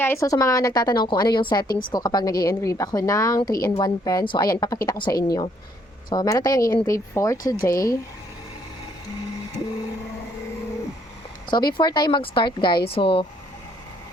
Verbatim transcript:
Guys, so sa mga nagtatanong kung ano yung settings ko kapag nag-i-engrave ako ng three in one pen. So, ayan, papakita ko sa inyo. So, meron tayong i-engrave for today. So, before tayo mag-start, guys, so,